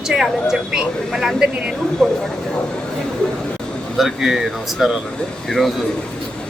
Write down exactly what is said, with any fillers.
చేయాలని చెప్పి మిమ్మల్ని అందరినీ నేను కోరుకుంటున్నాను. అందరికీ నమస్కారాలండి. ఈరోజు